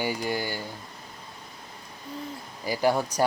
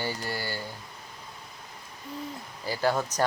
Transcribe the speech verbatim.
এই যে এটা হচ্ছে